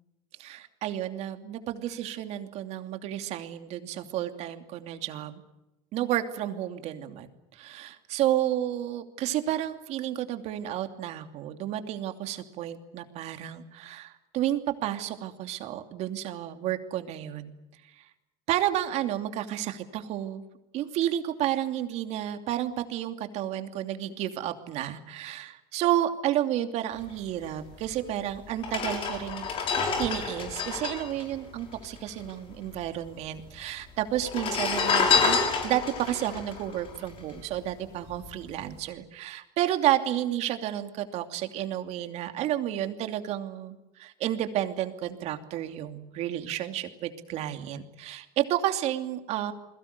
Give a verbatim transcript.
Ayun na napagdesisyonan ko ng mag-resign dun sa full-time ko na job, na work from home din naman. So, kasi parang feeling ko na-burnout na ako, dumating ako sa point na parang tuwing papasok ako sa o dun sa work ko na yun, para bang ano magkakasakit ako. Yung feeling ko parang hindi na parang pati yung katawan ko nagi-give up na. So, alam mo yun parang ang hirap kasi parang ang tagal ko rin tiniis kasi alam mo yun yung ang toxic kasi ng environment. Tapos minsan dati pa kasi ako nagwo-work from home, so dati pa akong freelancer. Pero dati hindi siya gano'n ka-toxic in a way na alam mo yun talagang independent contractor yung relationship with client. Ito kasing, ah